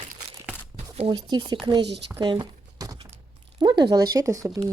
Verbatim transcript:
Ось ці всі книжечки можна залишити собі.